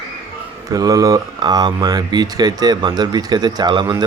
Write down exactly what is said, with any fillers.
పిల్లలు ఆ మన బీచ్కి అయితే బంజర్ బీచ్కి అయితే చాలామంది